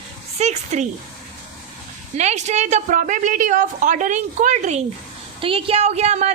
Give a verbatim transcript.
Six three. Next है the probability of ordering cold drink, तो ये क्या हो गया हमारा